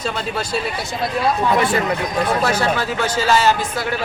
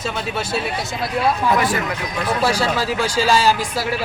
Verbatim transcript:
कशामध्ये बसेल कशामध्ये बसेल बसेल आहे आम्ही सगळे